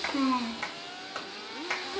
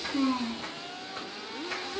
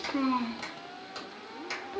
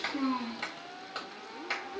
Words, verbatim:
Hmm.